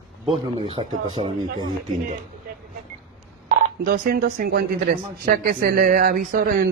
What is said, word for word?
Vos no me dejaste pasar a mí, que es distinto. doscientos cincuenta y tres, ya que se le avisó en